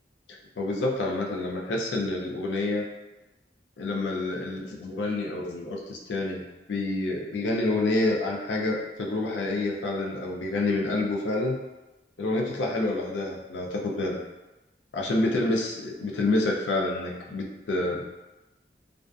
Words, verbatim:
هو بالضبط عامةً لمّا تحس إن الأغنية لمّا ال المغني أو الartist يعني بي بيغني الأغنية عن حاجة تجربة حقيقية فعلًا أو بيغني من قلبه فعلًا، الأغنية بتطلع حلوة لوحدها لو تاخد بالك، عشان بتلمس بتلمسك فعلًا إنك بت